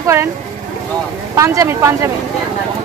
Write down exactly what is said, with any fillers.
করেন পাঞ্জাবি পাঞ্জাবি